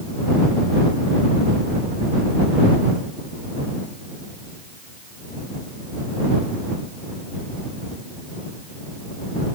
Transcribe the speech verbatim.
(no speech)